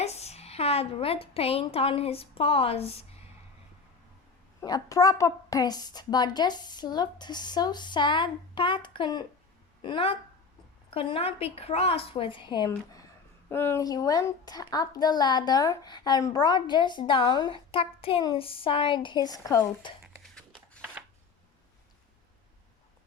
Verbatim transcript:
This had red paint on his paws. A proper pest, but just looked so sad. Pat could not could not be cross with him. Mm, he went up the ladder and brought Jess down, tucked inside his coat.